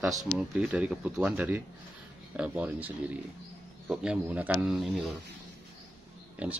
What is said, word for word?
tas mobil dari kebutuhan dari uh, Polri ini sendiri. Boxnya menggunakan ini loh, yang